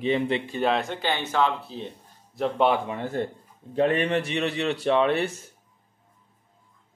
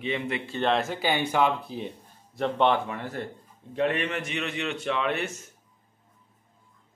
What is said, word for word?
game देखी जाए से क्या हिसाब किए जब बात बने से गली में जीरो जीरो चालीस